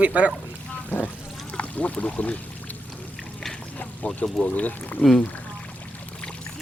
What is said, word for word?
ไปแล้วโอ้ไปดูคนนี้ออกจะบวกเลยนะอืม